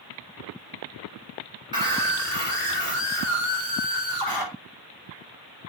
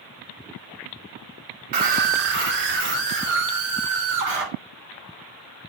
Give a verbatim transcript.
(no speech)